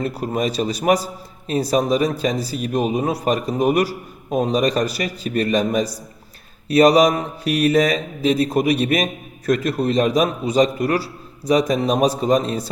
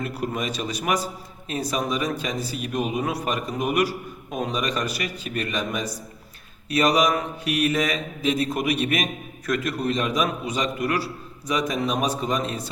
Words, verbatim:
kurmaya çalışmaz. İnsanların kendisi gibi olduğunun farkında olur. Onlara karşı kibirlenmez. Yalan, hile, dedikodu gibi kötü huylardan uzak durur. Zaten namaz kılan insan